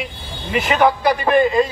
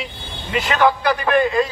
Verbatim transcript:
নিষেধাজ্ঞা দিবে এই